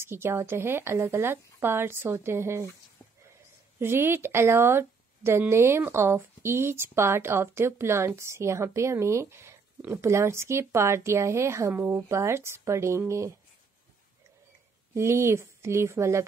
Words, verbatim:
की क्या होते हैं, अलग अलग पार्ट्स होते हैं। Read aloud the name of each part of the plants. यहाँ पे हमें प्लांट्स के पार्ट दिया है, हम वो पार्ट्स पढ़ेंगे। लीफ, लीफ मतलब